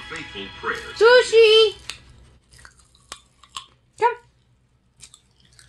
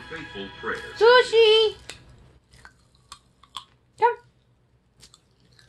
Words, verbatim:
faithful prayers. Sushi! Come.